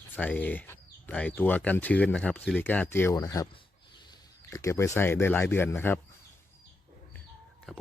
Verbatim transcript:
ใส่ไอตัวกันชื้นนะครับซิลิก้าเจลนะครับเก็บไว้ใส่ได้หลายเดือนนะครับ